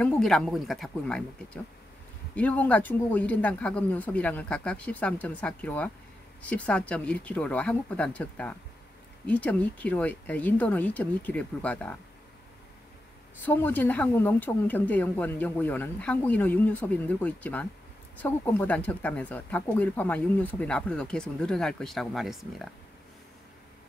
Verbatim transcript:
생고기를 안 먹으니까 닭고기 많이 먹겠죠. 일본과 중국의 일 인당 가금류 소비량은 각각 십삼 점 사 킬로그램와 십사 점 일 킬로그램로 한국보다는 적다. 이 점 이 킬로그램, 인도는 이 점 이 킬로그램에 불과하다. 송우진 한국농촌경제연구원 연구위원은 한국인의 육류 소비는 늘고 있지만 서구권보다는 적다면서 닭고기를 포함한 육류 소비는 앞으로도 계속 늘어날 것이라고 말했습니다.